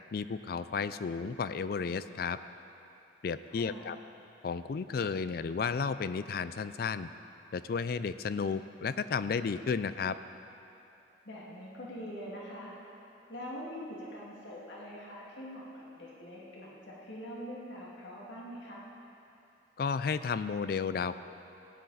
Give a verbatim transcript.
มีภูเขาไฟสูงกว่าเอเวอเรสต์ครับเปรียบเทียบกับของคุ้นเคยเนี่ยหรือว่าเล่าเป็นนิทานสั้นๆจะช่วยให้เด็กสนุกและก็จำได้ดีขึ้นนะครับ ก็ให้ทำโมเดลดาว